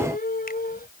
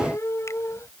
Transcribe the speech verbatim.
(no speech)